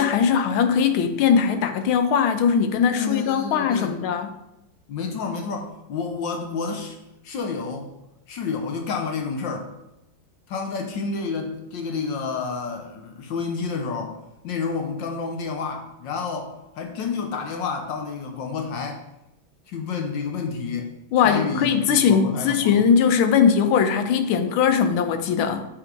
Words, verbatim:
还是好像可以给电台打个电话，就是你跟他说一段对对对对话什么对，的。没错儿没错儿，我我我的舍舍友室友就干过这种事儿。他们在听这个这个这个收音机的时候，那时候我们刚装电话，然后还真就打电话到那个广播台去问这个问题，哇，参与可以咨询咨广播台的讨论。询就是问题，或者是还可以点歌什么的，我记得。